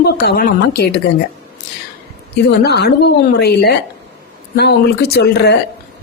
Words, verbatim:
ரொம்ப கவனமாக கேட்டுக்கங்க. இது வந்து அனுபவ முறையில் நான் உங்களுக்கு சொல்கிற